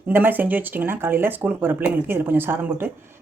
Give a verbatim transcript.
இந்த மாதிரி செஞ்சு வச்சிட்டிங்கன்னா காலையில் ஸ்கூலுக்கு போகிற பிள்ளைங்களுக்கு இதில் கொஞ்சம் சாதம் போட்டு